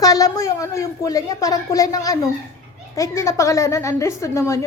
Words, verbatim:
Kala mo yung ano yung kulay niya, parang kulay ng ano. Kahit hindi na pangalanan, understood naman yun.